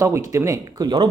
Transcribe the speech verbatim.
하고 있기 때문에 그 여러분